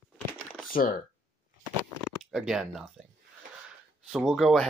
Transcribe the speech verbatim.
Sir. Again, nothing. So we'll go ahead.